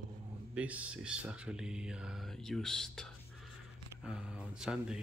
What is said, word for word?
This is actually uh, used uh, on Sunday.